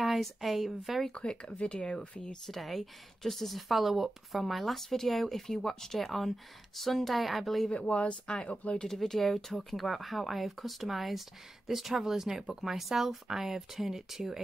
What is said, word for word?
Guys, a very quick video for you today, just as a follow-up from my last video. If you watched it on Sunday, I believe it was, I uploaded a video talking about how I have customised this traveller's notebook myself. I have turned it to a